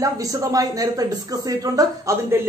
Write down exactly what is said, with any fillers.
വിശദമായി നേരത്തെ ഡിസ്കസ് ചെയ്തിട്ടുണ്ട്. അതിന്റെ